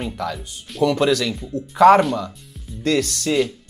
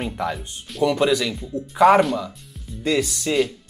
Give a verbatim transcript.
comentários. Como, por exemplo, o Karma D C